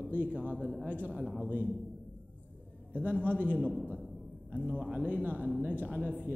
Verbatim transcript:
يعطيك هذا الأجر العظيم. إذن هذه نقطة، أنه علينا أن نجعل في